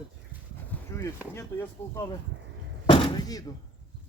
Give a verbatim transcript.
Чуєш, ні, то я з Полтави приїду.